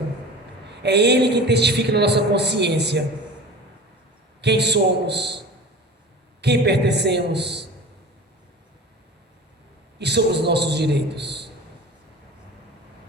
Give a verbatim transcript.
É Ele que testifica na nossa consciência quem somos, quem pertencemos e sobre os nossos direitos.